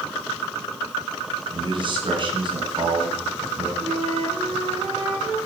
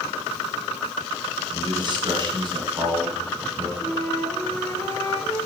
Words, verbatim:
Any discussions that follow?